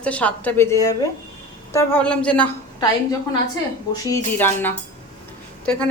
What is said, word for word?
তো সাতটা বেজে যাবে, তার ভাবলাম যে না টাইম যখন আছে বসিয়ে দিই রান্না। তো এখানে